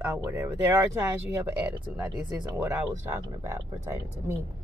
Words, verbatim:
or whatever. There are times you have an attitude. Now, this isn't what I was talking about pertaining to me.